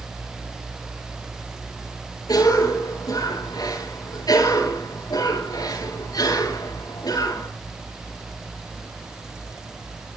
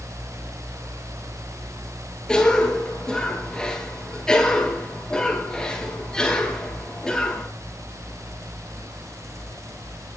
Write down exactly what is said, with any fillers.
(no speech)